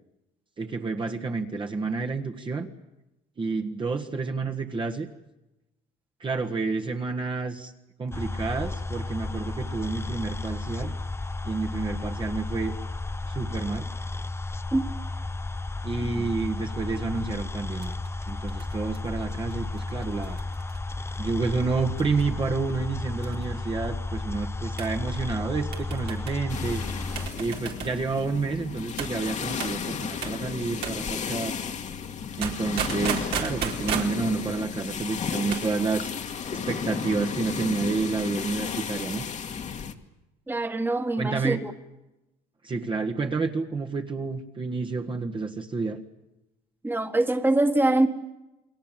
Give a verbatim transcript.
eh, que fue básicamente la semana de la inducción y dos, tres semanas de clase. Claro, fue semanas complicadas porque me acuerdo que tuve mi primer parcial y en mi primer parcial me fue súper mal y después de eso anunciaron pandemia. Entonces todos para la casa y pues claro, la, yo pues uno primíparo, uno iniciando la universidad, pues uno está emocionado de, de conocer gente y pues ya llevaba un mes, entonces pues ya había conocido personas para salir, para pasar. Entonces, claro, pues que lo manden a uno para la casa, pues le quita a uno todas las expectativas que uno tenía de la vida universitaria, ¿no? Claro, no, me Cuéntame, imagino. sí, claro, y cuéntame tú, ¿cómo fue tu, tu inicio cuando empezaste a estudiar? No, pues yo empecé a estudiar en